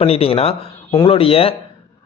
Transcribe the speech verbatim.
பண்ணிட்டீங்கன்னா உங்களுடைய